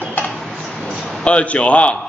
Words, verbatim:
二十九号。